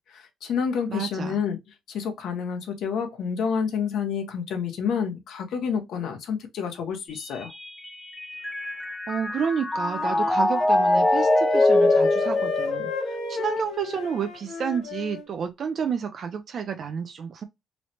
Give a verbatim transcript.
친환경 맞아. 패션은 지속 가능한 소재와 공정한 생산이 강점이지만 가격이 높거나 선택지가 적을 수 있어요. 어, 그러니까 나도 가격 때문에 패스트 패션을 자주 사거든. 친환경 패션은 왜 비싼지 또 어떤 점에서 가격 차이가 나는지 좀 궁금해.